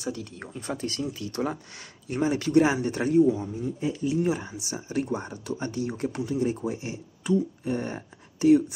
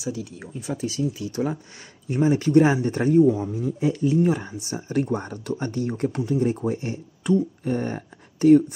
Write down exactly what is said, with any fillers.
di Dio. Infatti si intitola Il male più grande tra gli uomini è l'ignoranza riguardo a Dio, che appunto in greco è tu, eh, te,